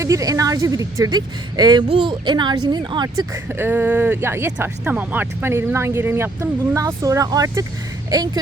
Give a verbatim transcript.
Bir enerji biriktirdik. E, bu enerjinin artık e, ya yeter, tamam, artık ben elimden geleni yaptım. Bundan sonra artık en kötü